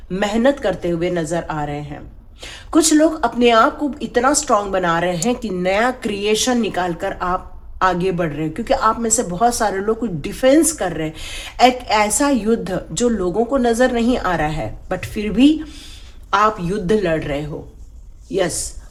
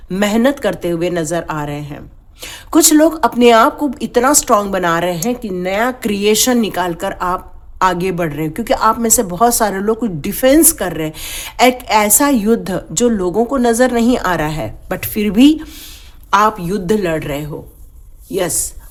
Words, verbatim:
मेहनत करते हुए नजर आ रहे हैं। कुछ लोग अपने आप को इतना स्ट्रांग बना रहे हैं कि नया क्रिएशन निकालकर आप आगे बढ़ रहे हैं, क्योंकि आप में से बहुत सारे लोग कुछ डिफेंस कर रहे हैं, एक ऐसा युद्ध जो लोगों को नजर नहीं आ रहा है, बट फिर भी आप युद्ध लड़ रहे हो। यस,